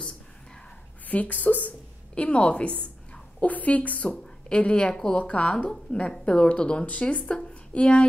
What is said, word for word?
fixos e móveis. O fixo, ele é colocado, né, pelo ortodontista, e aí